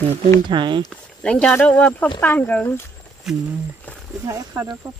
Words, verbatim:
เป็นไทยหลังจากนั้นว่าพ่อป้านกันใช้เขาด้วยพ่อ